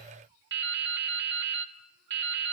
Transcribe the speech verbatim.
(no speech)